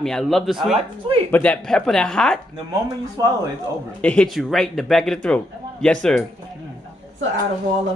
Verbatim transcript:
I mean, I love the sweet, I like the sweet, but that pepper, that hot, the moment you swallow it, it's over. It hits you right in the back of the throat. Yes, sir. Mm. So out of all of